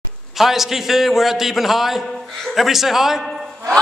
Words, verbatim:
Hi, it's Keith here. We're at Deben High. Everybody say hi.